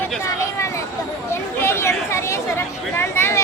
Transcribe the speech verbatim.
என் பேர் எம் சரேஸ்வரன். நான் தான்